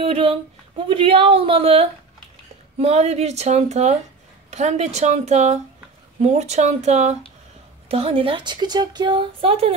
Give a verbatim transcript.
Bu bir rüya olmalı. Mavi bir çanta, pembe çanta, mor çanta. Daha neler çıkacak ya? Zaten